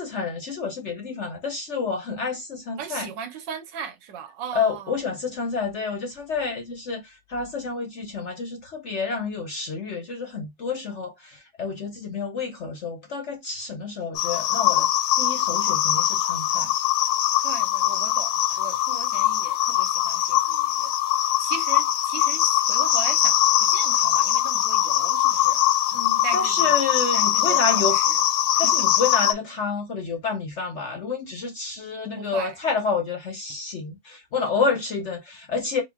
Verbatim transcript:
四川人，其实我是别的地方的，但是我很爱四川菜，很喜欢吃酸菜是吧？哦，呃，我喜欢吃川菜，对，我觉得川菜就是它色香味俱全嘛，就是特别让人有食欲，就是很多时候，哎，我觉得自己没有胃口的时候，我不知道该吃什么时候，我觉得那我的第一首选肯定是川菜。对对，我我懂，我出国前也特别喜欢学习语言。其实其实回过头来想不健康嘛，因为那么多油，是不是？嗯，但是你不会拿油，但是你不会拿那个汤或者油拌米饭吧？如果你只是吃那个菜的话，我觉得还行。我能偶尔吃一顿，而且